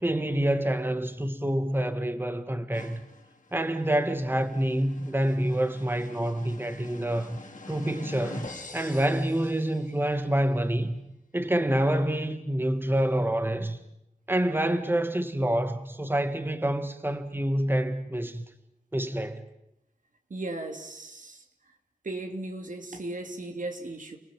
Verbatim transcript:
pay media channels to show favorable content. And if that is happening, then viewers might not be getting the true picture. And when news is influenced by money, it can never be neutral or honest. And when trust is lost, society becomes confused and mis- misled. Yes, paid news is a serious issue.